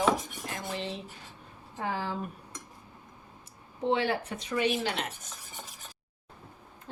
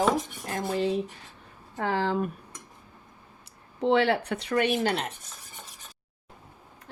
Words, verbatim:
and we um, boil it for three minutes.